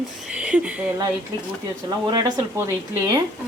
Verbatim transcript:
இப்போ எல்லாம் இட்லிக்கு ஊற்றி வச்சிடலாம். ஒரு இடத்துல போதும் இட்லி.